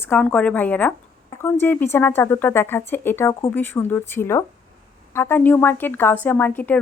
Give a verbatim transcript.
Discount করে ভাইয়ারা। এখন যে বিছানার চাদরটা দেখাচ্ছে এটাও খুবই সুন্দর ছিল। ঢাকা নিউ মার্কেট গাউসিয়া মার্কেটের